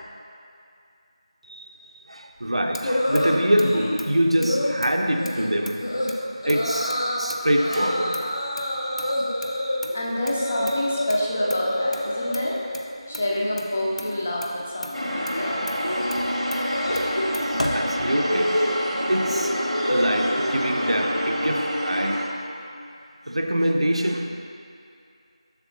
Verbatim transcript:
Right. With a real book, you just hand it to them. It's straightforward. And there's something special about that, isn't there? Sharing a book you love with someone you care. Absolutely. It's like giving them a gift and recommendation.